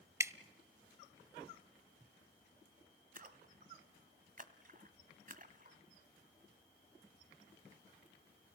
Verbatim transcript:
(no speech)